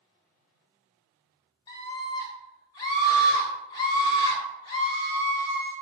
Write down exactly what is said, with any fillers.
(no speech)